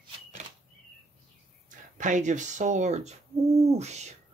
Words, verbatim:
Page of Swords. Whoosh.